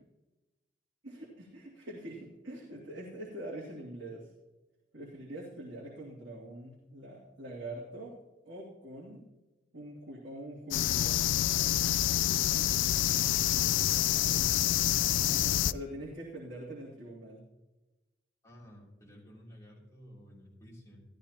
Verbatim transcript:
Este, este, este da risa en inglés. ¿Preferirías pelear contra un la- lagarto o con un, jui- o un juicio? O sea, tienes que defenderte en el tribunal. Ah, pelear con un lagarto o en el juicio.